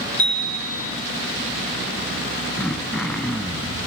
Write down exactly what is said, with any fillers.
(no speech)